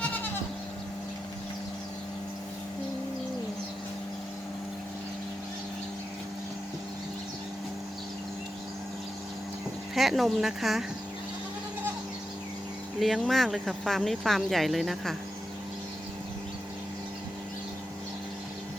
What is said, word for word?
แพะนมนะคะเลี้ยงมากเลยค่ะฟาร์มนี้ฟาร์มใหญ่เลยนะคะ